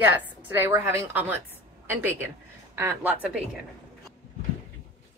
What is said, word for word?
Yes, today we're having omelets and bacon. Uh, lots of bacon.